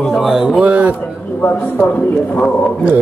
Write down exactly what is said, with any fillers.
I was like, what? Yeah.